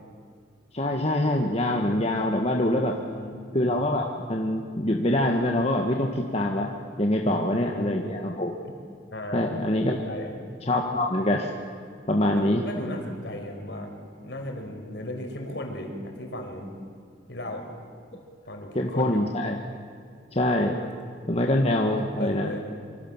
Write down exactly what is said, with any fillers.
ใช่ใช่ใช่ยาวหนังยาวแต่ว่าดูแล้วแบบคือเราก็แบบมันหยุดไม่ได้ใช่ไหมเราก็แบบไม่ต้องคิดตามแล้วยังไงต่อวะเนี่ยอะไรอย่างเงี้ยครับผมอ่ใช่อันนี้ก็ชอบชอบเหมือนกันประมาณนี้ก็ดูน่าสนใจผมว่าน่าจะเป็นในเรื่องที่เข้มข้นดีจากที่ฟังที่เราฟังดูเข้เข้มข้นมข้นอยู่ใช่ใช่ทำไมก็แนวอะไรนะ เพลินเลย